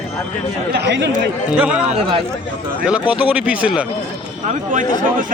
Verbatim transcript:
কত করে পিস এলা? আমি পঁয়ত্রিশ